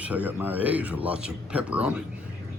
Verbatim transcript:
I got my eggs with lots of pepper on it.